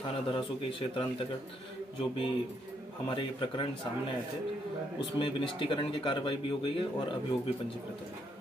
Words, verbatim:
थाना धरासू के क्षेत्र अंतर्गत जो भी हमारे ये प्रकरण सामने आए थे उसमें विनिष्टीकरण की कार्रवाई भी हो गई है और अभियोग भी पंजीकृत है।